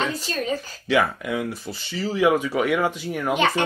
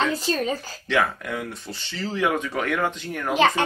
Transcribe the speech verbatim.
Natuurlijk. Ja, en fossiel, die hadden we natuurlijk al eerder laten zien in een andere ja, film.